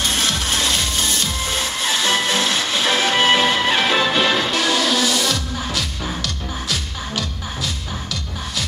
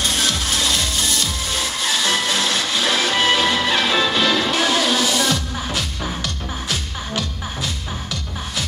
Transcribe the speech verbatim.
(no speech)